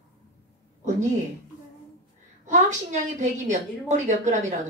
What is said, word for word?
언니, 화학식량이 백이면 일 몰이 몇 g이라는